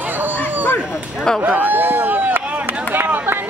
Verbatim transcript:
Oh God.